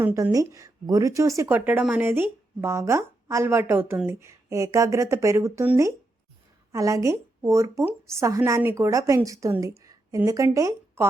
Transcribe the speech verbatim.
ఉంటుంది. గురి చూసి కొట్టడం అనేది బాగా అలవాటు అవుతుంది. ఏకాగ్రత పెరుగుతుంది. అలాగే ఓర్పు సహనాన్ని కూడా పెంచుతుంది. ఎందుకంటే